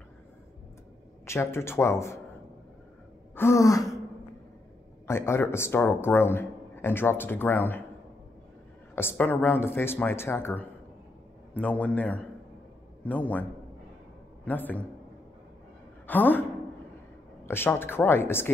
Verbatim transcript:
Chapter twelve. I uttered a startled groan and dropped to the ground. I spun around to face my attacker. No one there. No one. Nothing. Huh? A shocked cry escaped